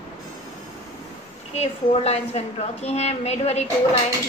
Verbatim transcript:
Okay, four lines when draw की हैं. Mid वाली two lines